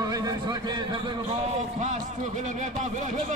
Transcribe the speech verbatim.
Seconds, the ball pass to Villanueva. Villanueva.